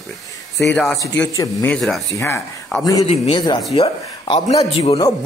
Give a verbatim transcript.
সেই রাশিটি হচ্ছে মেষ রাশি। হ্যাঁ, আপনি যদি মেষ রাশি হন, আপনার জীবনও